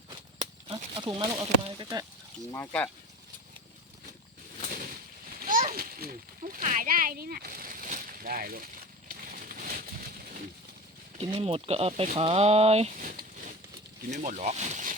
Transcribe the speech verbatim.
เอาถุงมาลูกเอาถุงมาใกล้ๆถุงมาใกล้มันขายได้ดิเนี่ยได้ลูกกินไม่หมดก็เอาไปขายกินไม่หมดหรอ